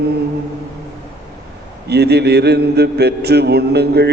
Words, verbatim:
இதிலிருந்து பெற்று உண்ணுங்கள்.